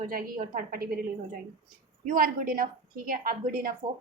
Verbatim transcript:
हो जाएगी और थर्ड पार्टी भी रिलीज़ हो जाएगी। यू आर गुड इनफ, ठीक है, आप गुड इनफ हो,